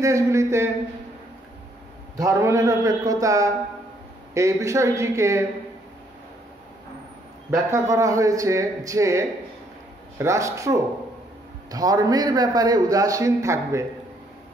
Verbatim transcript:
দেশগুলিতে ধর্মনিরপেক্ষতা এই বিষয়টিকে ব্যাখ্যা করা হয়েছে যে রাষ্ট্র ধর্মের ব্যাপারে উদাসীন থাকবে।